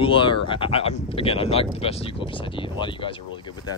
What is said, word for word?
Or I, I, I'm again, I'm not the best at eucalyptus I D. A lot of you guys are really good with that.